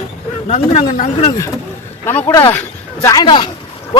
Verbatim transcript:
நங்கு நங்கு நங்கு நங்கு நம்ம கூட ஜாயிண்டா